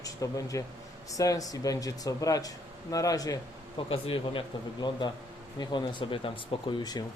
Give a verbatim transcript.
czy to będzie sens i będzie co brać. Na razie pokazuję Wam, jak to wygląda. Niech one sobie tam w spokoju się